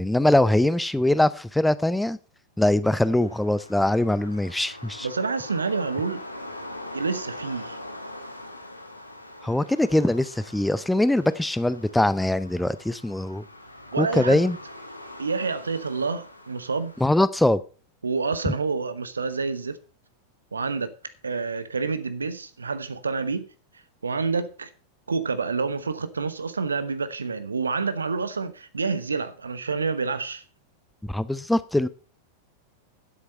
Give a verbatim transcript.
انما لو هيمشي ويلعب في فرقه تانية لا يبقى خلوه خلاص. لا علي معلول ما يمشي. بس انا حاسس ان علي معلول لسه فيه. هو كده كده لسه فيه. اصل مين الباك الشمال بتاعنا يعني دلوقتي؟ اسمه كوكا باين. يحيى عطية الله مصاب. ما هو ده اتصاب واصلا هو مستواه زي الزفت. وعندك آه كريم الدبيس محدش مقتنع بيه. وعندك كوكا بقى اللي هو المفروض خط نص اصلا بيلعب بيه باك شمال. وعندك معلول اصلا جاهز يلعب. انا مش فاهم ليه ما بيلعبش. ما هو بالظبط ال...